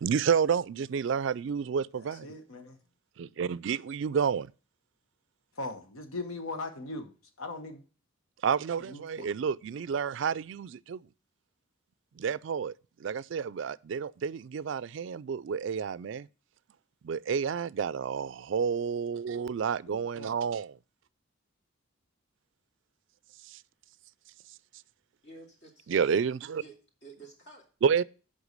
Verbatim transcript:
You sure don't. You just need to learn how to use what's That's provided it, man. and get where you going. Phone. Just give me one I can use. I don't need. I know that's right. And look, you need to learn how to use it too. That part, like I said, I- they don't. They didn't give out a handbook with A I, man. But A I got a whole lot going on. Yeah, it's, it's, Yeah, they didn't put. it, it, it's kind of Go ahead.